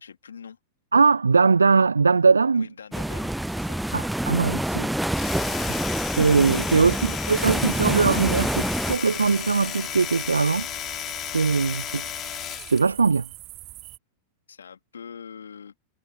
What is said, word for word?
J'ai plus le nom. Ah, Dame da Dame d'Adam? Oui, Dan. C'est c'est aussi complètement différent de tout ce qui était fait avant. C'est c'est c'est vachement bien. C'est un peu